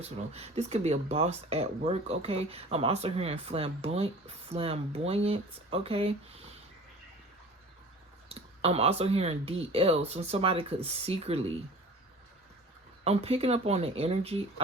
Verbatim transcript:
personal. This could be a boss at work, okay? I'm also hearing flamboyant, flamboyant, okay? I'm also hearing D L, so somebody could secretly, I'm picking up on the energy.